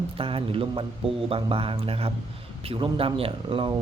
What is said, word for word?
ตาลหรือลมมันปูบางๆนะครับผิวร่มดำเนี่ยเรา